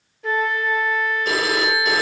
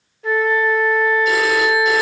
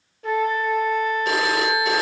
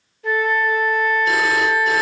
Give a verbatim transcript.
(no speech)